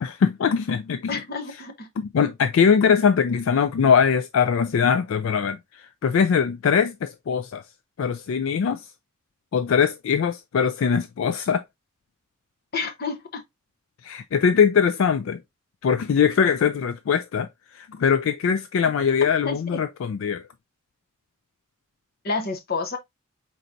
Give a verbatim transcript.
Ok, ok. Bueno, aquí lo interesante, quizá no, no vayas a relacionarte, pero a ver, ¿prefieres tener tres esposas, pero sin hijos? ¿O tres hijos, pero sin esposa? Esto está interesante, porque yo creo que esa es tu respuesta, pero ¿qué crees que la mayoría del mundo Sí. respondió? Las esposas.